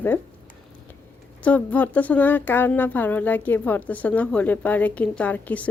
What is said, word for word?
তো ভর্তা ছানা কার না ভালো লাগে, ভর্তা ছানা হলে পারে কিন্তু আর কিছু